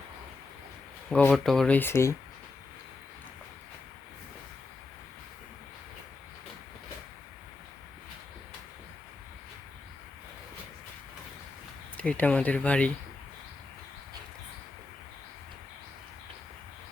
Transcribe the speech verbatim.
গোবর টোবর রয়েছেই। এটা আমাদের বাড়ি।